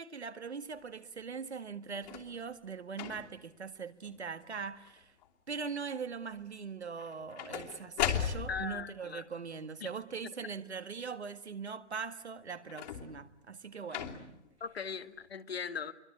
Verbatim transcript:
que la provincia por excelencia es Entre Ríos, del buen mate, que está cerquita acá, pero no es de lo más lindo, Elsa, yo no te lo recomiendo. Si a vos te dicen Entre Ríos, vos decís no, paso, la próxima. Así que bueno. Ok, entiendo.